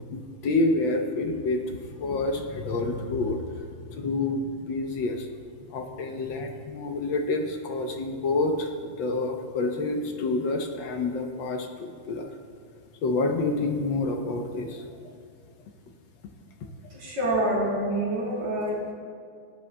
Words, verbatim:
They were filled with first adulthood through business, often lacked mobilities, causing both the presence to rust and the past to blur. So, what do you think more about this? Sure, you know, uh,